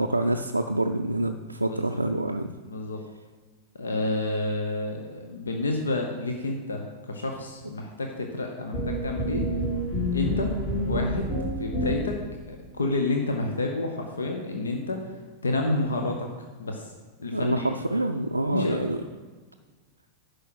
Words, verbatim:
اتوقع ناس اكبر مننا بفتره حلوه يعني. بالظبط. آه بالنسبة ليك انت كشخص محتاج تترقى، محتاج تعمل ايه؟ انت واحد في بدايتك، كل اللي انت محتاجه حرفيا ان انت تنمي مهاراتك بس انا الفنية، حرفيا مش اه اكتر.